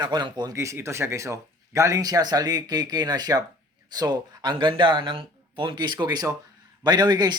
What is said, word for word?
ako ng phone case. Ito siya guys, oh. Galing siya sa Lee K K na shop. So, ang ganda ng phone case ko guys, oh. By the way guys,